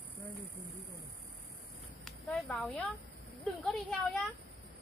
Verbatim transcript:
Đây bảo nhá, đừng có đi theo nhá.